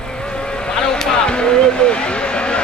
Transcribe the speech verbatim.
Valeu, cara!